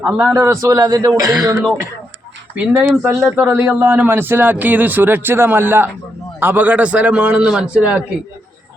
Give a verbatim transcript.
അള്ളാഹുവിൻ്റെ റസൂൽ അതിൻ്റെ ഉള്ളിൽ നിന്നു. പിന്നെയും തൽഹത്ത് റളിയല്ലാഹു അൻഹു മനസ്സിലാക്കി ഇത് സുരക്ഷിതമല്ല, അപകട സ്ഥലമാണെന്ന് മനസ്സിലാക്കി.